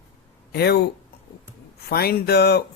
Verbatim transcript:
have find the